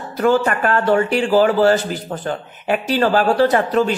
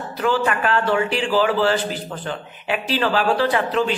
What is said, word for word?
ছাত্র থাকা দলটির গড় বয়স বিশ বছর। একটি নবাগত ছাত্র বিশ